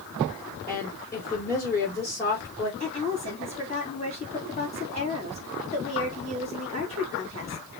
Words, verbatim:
And if the misery of this soft boy... And Allison has forgotten where she put the box of arrows that we are to use in the archery contest.